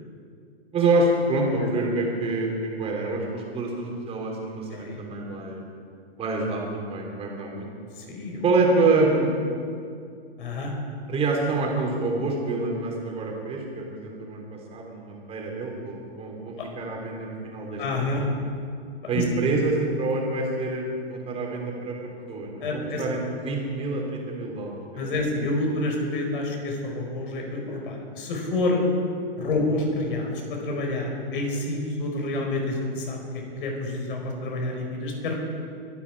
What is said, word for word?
Mas eu acho que pronto, vamos ver o que é que, o que, é que vai dar. Eu acho que uma exploração espacial assim numa série também vai, vai ajudar muito, vai, vai mudar muito. E Sim. qual é a tua hum, Aham. reação àqueles robôs que o Elon Musk agora fez, que apresentou no ano passado, numa feira dele, que vão, vão, vão Pá, ficar à venda no final deste ano, aham. Pá, para isso empresas e para o ano vai ser, hum, vão estar à venda para, para pessoas. é Vão é custar assim, entre vinte mil a trinta mil dólares mas cada é um. assim, eu muito honestamente acho que esses robôs é eu repara, se for robôs criados para trabalhar em sítios onde realmente a gente sabe que é que lhe é prejudicial para trabalhar em minas de carvão,